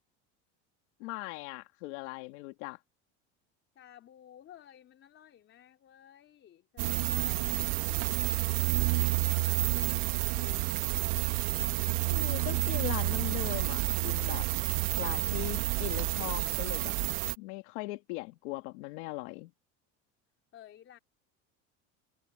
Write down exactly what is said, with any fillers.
ไม่อ่ะคืออะไรไม่รู้จักชาบูเฮ้ยมันอร่อยมากเว้ยเคยนี่ก็กินร้านเดิมๆอ่ะกินแบบร้านที่กินแล้วชอบก็เลยแบบไม่ค่อยได้เปลี่ยนกลัวแบบมันไม่อร่อยเฮ้ยร้าน